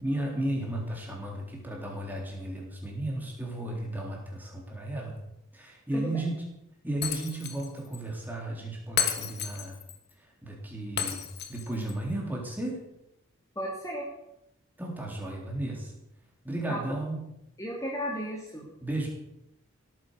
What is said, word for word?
Minha, minha irmã está chamando aqui para dar uma olhadinha ali nos meninos, eu vou ali dar uma atenção para ela, e aí, a gente, e aí a gente volta a conversar, a gente pode combinar daqui, depois de amanhã, pode ser? Pode ser. Então tá jóia, Vanessa. Obrigadão. Eu que agradeço. Beijo.